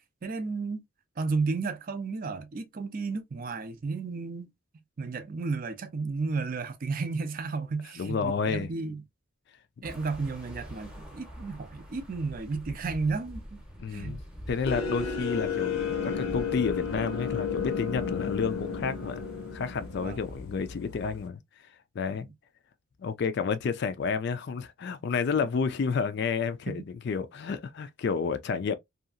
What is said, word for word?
Thế nên toàn dùng tiếng Nhật không, với cả ít công ty nước ngoài, thế nên người Nhật cũng lười, chắc người lười học tiếng Anh hay sao. Đúng em rồi. đi em cũng gặp nhiều người Nhật mà ít hỏi, ít người biết tiếng Anh lắm. Ừ. Thế nên là đôi khi là kiểu các cái công ty ở Việt Nam ấy là kiểu biết tiếng Nhật là lương cũng khác mà, khác hẳn so với Vâng. kiểu người chỉ biết tiếng Anh mà. Đấy. Ok, cảm ơn chia sẻ của em nhé. Hôm, hôm nay rất là vui khi mà nghe em kể những kiểu kiểu trải nghiệm